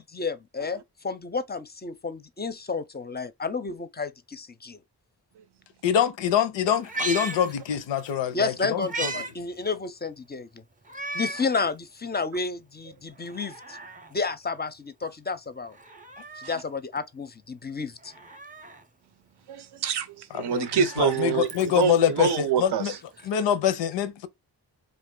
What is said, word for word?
there, eh? From the what I'm seeing, from the insults online, I don't even carry the case again. You don't, you don't, you don't, you don't drop the case naturally. Yes, like, I don't drop it. You, you never send the girl again. The final, the final way, the the bereaved, they are about so they talk. She does about, she does about the art movie, the bereaved. I'm on the case now. May God, may God not let person, not, may, may not person, may.